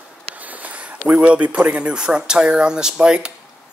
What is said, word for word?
We will be putting a new front tire on this bike.